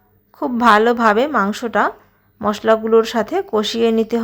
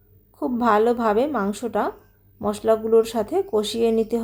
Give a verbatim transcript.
খুব ভালোভাবে মাংসটা মশলাগুলোর সাথে কষিয়ে নিতে হবে।